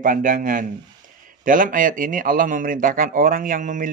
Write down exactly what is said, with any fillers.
pandangan. Dalam ayat ini Allah memerintahkan orang yang memiliki